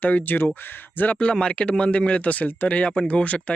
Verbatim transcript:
सत्तावीस झिरो जर आपल्याला मार्केटमध्ये मिळत असेल तर हे आपण घेऊ शकता.